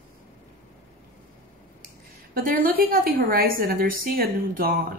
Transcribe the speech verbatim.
But they're looking at the horizon and they're seeing a new dawn.